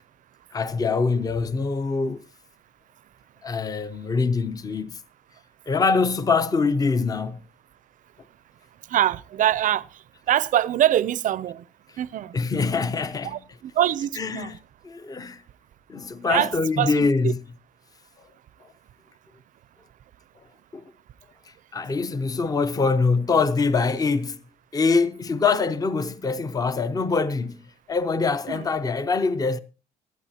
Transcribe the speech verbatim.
at their own. There was no um rhythm to it. Remember those super story days now? Ah, that ah, that's but we know dey miss am oo. We don use it to now. Super That story Super Story day. days. Ah, they used to be so much fun. Oh. Thursday by eight. Eh, if you go outside, you don't go see person for outside. Nobody. Everybody has entered there. If I leave there's